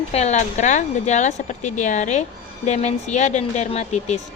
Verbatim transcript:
pellagra, gejala seperti diare, demensia, dan dermatitis.